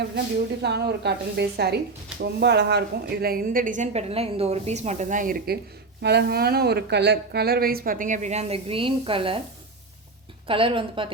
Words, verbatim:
அப்படின்னா பியூட்டிஃபுல்லான ஒரு காட்டன் பேஸ் சாரீ, ரொம்ப அழகாக இருக்கும். இதில் இந்த டிசைன் பேட்டர்னில் இந்த ஒரு பீஸ் மட்டும்தான் இருக்குது. அழகான ஒரு கலர் கலர் வைஸ் பார்த்திங்க அப்படின்னா அந்த க்ரீன் கலர் கலர் வந்து பார்த்திங்க